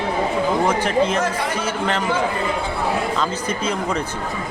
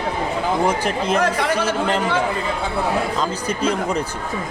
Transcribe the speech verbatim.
ও হচ্ছে টিএমসির মেম্বার, আমি সিপিএম করেছি।